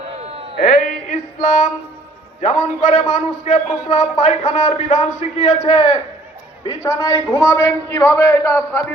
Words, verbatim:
এই ইসলাম যেমন করে মানুষকে প্রস্রাব পায়খানার বিধান শিখিয়েছে, বিছানায় ঘুমাবেন কিভাবে এটা